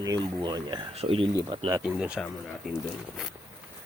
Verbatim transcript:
Ano yung bunga niya. So ililipat natin dun, sama natin dun.